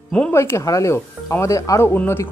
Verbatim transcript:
মুম্বাইকে হারালেও আমাদের আরও উন্নতি